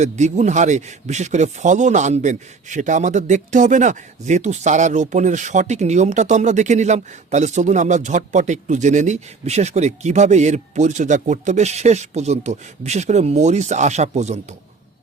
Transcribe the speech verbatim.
দ্বিগুণ হারে বিশেষ করে ফলন আনবেন সেটা আমাদের দেখতে হবে না? যেহেতু চারা রোপণের সঠিক নিয়মটা তো আমরা দেখে নিলাম, তাহলে চলুন আমরা ঝটপট একটু জেনে নিই বিশেষ করে কিভাবে এর পরিচর্যা করতে হবে শেষ পর্যন্ত, বিশেষ করে মরিচ আসা পর্যন্ত।